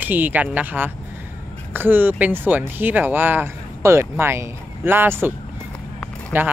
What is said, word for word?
ทีกันนะคะคือเป็นส่วนที่แบบว่าเปิดใหม่ล่าสุดนะคะ